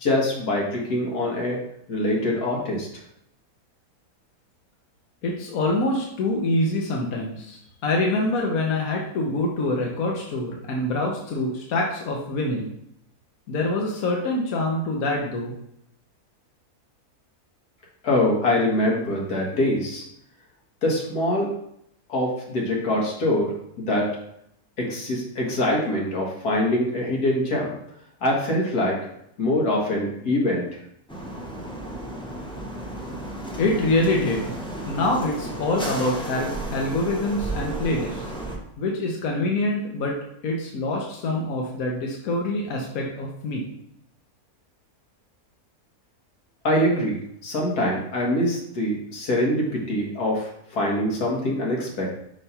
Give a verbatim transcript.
just by clicking on a related artist. It's almost too easy sometimes. I remember when I had to go to a record store and browse through stacks of vinyl. There was a certain charm to that though. Oh, I remember the days. The small of the record store, that exis- excitement of finding a hidden gem. I felt like more of an event. It really did. Now it's all about al- algorithms and playlists, which is convenient but it's lost some of that discovery aspect of me. I agree. Sometimes I miss the serendipity of finding something unexpected.